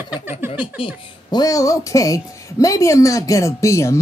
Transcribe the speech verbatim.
Well, okay. Maybe I'm not gonna be a